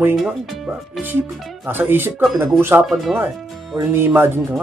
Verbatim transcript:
Ngayon, diba? Isip. Nasa isip ka, pinag-uusapan ka nga eh. Or ni-imagine ka nga.